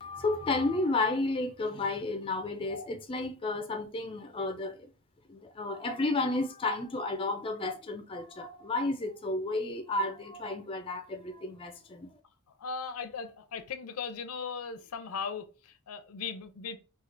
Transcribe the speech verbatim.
So tell me why, like uh, why nowadays it's like uh, something uh, the uh, everyone is trying to adopt the Western culture. Why is it so? Why are they trying to adapt everything Western? Uh, I, I I think because you know somehow uh, we we